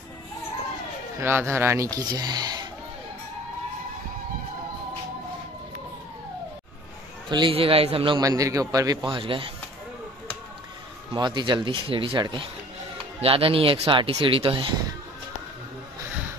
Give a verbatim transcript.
राधा रानी की जय। तो लीजिए गाइस, हम लोग मंदिर के ऊपर भी पहुंच गए बहुत ही जल्दी सीढ़ी चढ़ के। ज़्यादा नहीं है, एक सौ आठ ही सीढ़ी तो है।